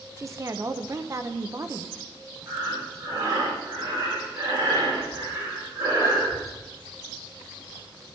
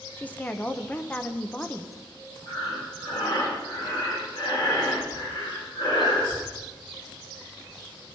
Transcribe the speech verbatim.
She scared all the breath out of me body.